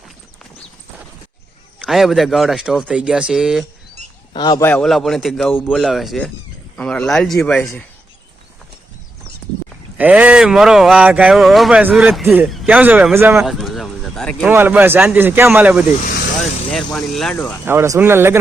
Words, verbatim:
આયા બધા ગાવડા સ્ટોપ થઈ ગયા છે. હા ભાઈ ઓલા પણ થી ગાવ બોલાવે છે, અમારા લાલજીભાઈ છે. એ મારો વાઘ આવ્યો હો ભાઈ સુરત થી. કેમ છો ભાઈ? મજામાં? મજા મજા. તારે કેમ હાલે? બસ શાંતિ છે. કેમ હાલે બધી? લહેર પાણી લાડવા. આવડા સુનલ લગ્ન